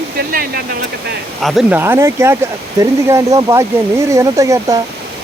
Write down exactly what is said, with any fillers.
அது நானே கேட்க தெரிஞ்சுக்க வேண்டியதான் பாக்கியம். நீர் என்னத்தை கேட்டா